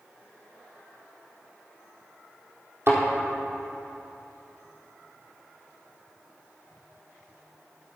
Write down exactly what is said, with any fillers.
(no speech)